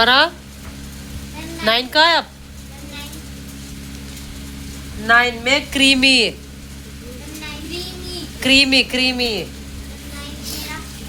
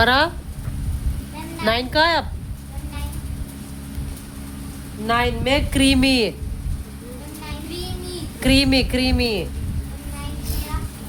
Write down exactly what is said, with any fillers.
Ara? Nine kaya? Nine में creamy. Creamy, creamy.